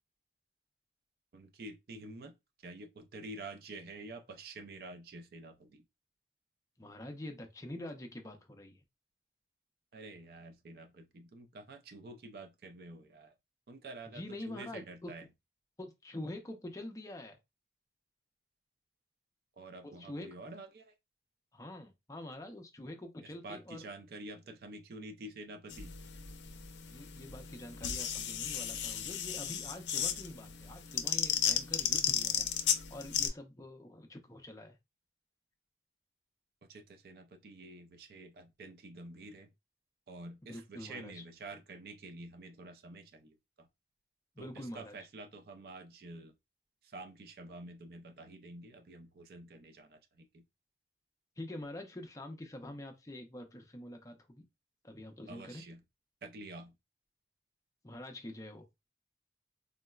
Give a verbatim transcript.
उनकी इतनी हिम्मत, क्या ये उत्तरी राज्य है या पश्चिमी राज्य सेनापति? महाराज, ये दक्षिणी राज्य की बात हो रही है। अरे यार सेनापति, तुम कहाँ चूहों की बात कर रहे हो यार? उनका राजा जी तो नहीं चूहे से महाराज, डरता उस, है। उस चूहे को कुचल दिया है। और अब उस वहां चूहे कोई को और आ गया है? हाँ हाँ महाराज, उस चूहे को इस कुचल के बात की और जानकारी अब तक हमें क्यों नहीं थी सेनापति? ये, ये बात की जानकारी आपको देने ही वाला था हुजूर। ये अभी आज सुबह की ही बात है। आज सुबह ही एक भयंकर युद्ध हुआ है और ये सब हो चुका हो चला है। उचित है सेनापति, ये विषय अत्यंत ही गंभीर है और इस बिल्कुल विषय में महाराज, विचार करने के लिए हमें थोड़ा समय चाहिए होगा। तो बिल्कुल इसका महाराज। फैसला तो हम आज शाम की सभा में तुम्हें बता ही देंगे। अभी हम भोजन करने जाना चाहेंगे। ठीक है महाराज, फिर शाम की सभा में आपसे एक बार फिर से मुलाकात होगी, तभी आप भोजन करें। अवश्य। टकलिया। महाराज की जय हो।